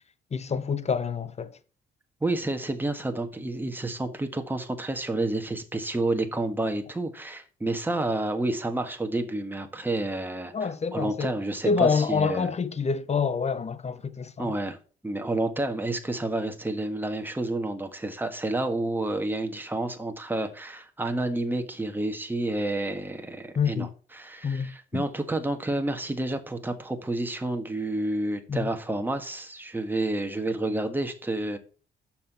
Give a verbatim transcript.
Ils s'en foutent carrément, en fait. Oui, c'est c'est bien ça. Donc, ils, ils se sont plutôt concentrés sur les effets spéciaux, les combats et tout. Mais ça, euh, oui, ça marche au début. Mais après, euh, Ouais, c'est au bon, long c'est terme, je c'est sais bon, pas on, si. on a euh, compris qu'il est fort, ouais, on a compris tout ça. Ouais, mais au long terme, est-ce que ça va rester le- la même chose ou non? Donc c'est ça, c'est là où euh, il y a une différence entre euh, un animé qui réussit et, et non. Mhm. Mhm. Mais en tout cas, donc euh, merci déjà pour ta proposition du Mhm. Terraformas. Je vais, je vais le regarder. Je te,